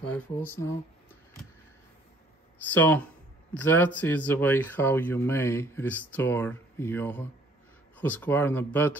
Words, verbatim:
five volts now. So that is the way how you may restore your Husqvarna, but